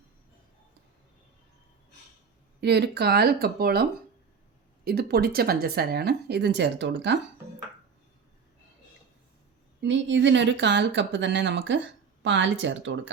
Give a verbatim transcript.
ഇനി ഒരു കാൽ കപ്പോളം ഇത് പൊടിച്ച പഞ്ചസാരയാണ്, ഇതും ചേർത്ത് കൊടുക്കാം. ഇനി ഇതിനൊരു കാൽ കപ്പ് തന്നെ നമുക്ക് പാൽ ചേർത്ത് കൊടുക്കാം.